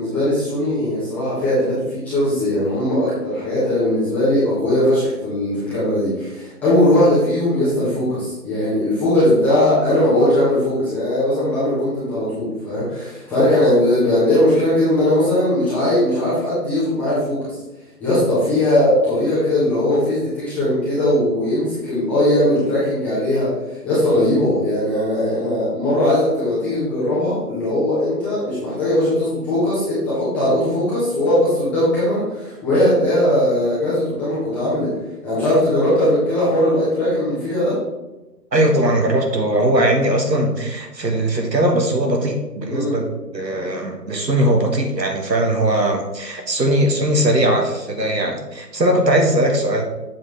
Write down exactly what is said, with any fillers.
بالنسبه لي السوني صراحه فيها ثلاث فيتشرز، يعني هم اكتر حاجات انا بالنسبه لي قويه فشخ في ال- في الكاميرا دي. اول واحده فيهم يسطا الفوكس، يعني الفوكس بتاعها انا ما بقولش اعمل فوكس، يعني انا مثلا بعمل كونتنت على طول فاهم. فانا كان عندي مشكله كده ان انا مثلا مش عايز مش عارف حد يظبط معايا الفوكس. يا اسطى فيها طريقه كده اللي هو فيس ديتكشن كده ويمسك الاي يعمل تراكنج عليها. يا اسطى رهيبه، يعني انا انا مره عايزك تبقى تيجي تجربها، اللي هو انت مش محتاج يا باشا تظبط فوكس، انت حط على الاوتو فوكس وهو بس قدام الكاميرا وهي تلاقيها جهزت قدامك واتعملت. يعني مش عارف انت جربت قبل كده حوار الاي تراكنج فيها ده؟ ايوه طبعا جربته. هو عندي اصلا في ال... في الكلام، بس هو بطيء بالنسبه ل- آه، للسوني. هو بطيء يعني فعلا. هو السوني السوني سريعه في ده يعني. بس انا كنت عايز اسالك سؤال.